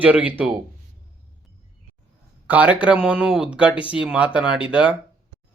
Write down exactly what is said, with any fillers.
ಜರುಗಿತು. ಕಾರ್ಯಕ್ರಮವನ್ನು ಉದ್ಘಾಟಿಸಿ ಮಾತನಾಡಿದ